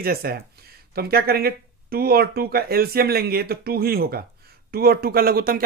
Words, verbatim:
जैसा है तो हम क्या करेंगे, टू और टू का एलसीएम लेंगे तो टू ही होगा, टू और टू का लघुत्तम क्या